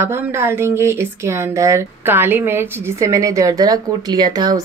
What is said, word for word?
अब हम डाल देंगे इसके अंदर काली मिर्च जिसे मैंने दरदरा कूट लिया था